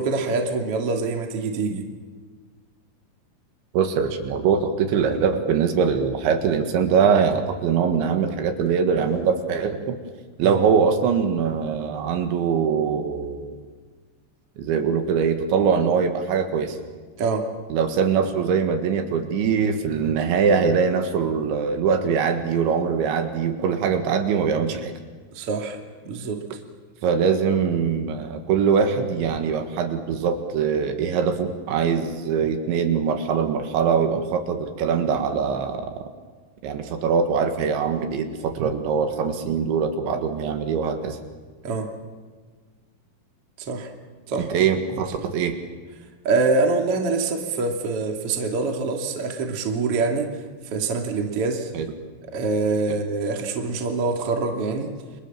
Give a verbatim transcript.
كده حياتهم يلا زي ما تيجي تيجي. بص يا باشا، موضوع تخطيط الأهداف بالنسبة لحياة الإنسان ده أعتقد إن هو من أهم الحاجات اللي يقدر يعملها في حياته. لو هو أصلا آه، عنده زي ما بيقولوا كده إيه تطلع إن هو يبقى حاجة كويسة. اه. لو ساب نفسه زي ما الدنيا توديه في النهاية هيلاقي نفسه ال- الوقت بيعدي والعمر بيعدي وكل حاجة بتعدي وما بيعملش حاجة. صح. بالظبط. فلازم كل واحد يعني يبقى محدد بالظبط ايه هدفه، عايز يتنقل من مرحلة لمرحلة ويبقى مخطط الكلام ده على يعني فترات، وعارف هيعمل ايه الفترة اللي هو الخمس سنين دولت وبعدهم هيعمل ايه وهكذا. اه. صح. صح. انت ايه مخطط ايه؟ آه، انا والله انا لسه في في في صيدله، خلاص اخر شهور يعني، في سنه الامتياز. حلو. حلو. آه، اخر شهور ان شاء الله واتخرج يعني.